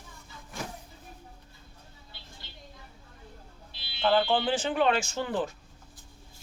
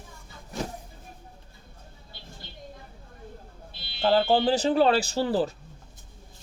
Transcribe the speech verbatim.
Colour কম্বিনেশনগুলো অনেক সুন্দর।